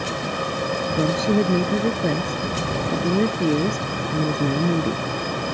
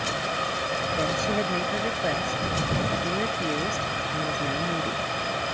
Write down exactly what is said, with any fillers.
Then she had made her request, had been refused, and was now moody.